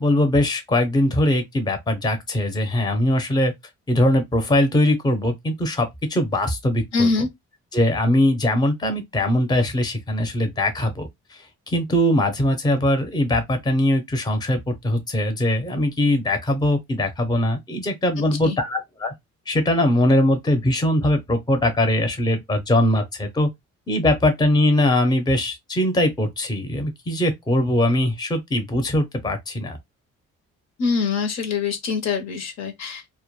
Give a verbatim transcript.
বলব বেশ কয়েকদিন ধরে একটি ব্যাপার জাগছে যে হ্যাঁ, আমিও আসলে এ ধরনের প্রোফাইল তৈরি করব। কিন্তু সবকিছু বাস্তবিক হু, করব। হু। যে আমি যেমনটা আমি তেমনটা আসলে সেখানে আসলে দেখাবো। কিন্তু মাঝে, মাঝে আবার এই ব্যাপারটা নিয়েও একটু সংশয়ে পড়তে হচ্ছে যে আমি কি দেখাবো কি দেখাবো না? এই যে একটা বলবো জি। টানাপোড়া, সেটা না মনের মধ্যে ভীষণভাবে প্রকট আকারে আসলে আ জন্মাচ্ছে। তো এই ব্যাপারটা নিয়ে না আমি বেশ চিন্তায় পড়ছি। আমি কি যে করব আমি সত্যিই বুঝে উঠতে পারছি না। হুম, আসলে বেশ চিন্তার বিষয়।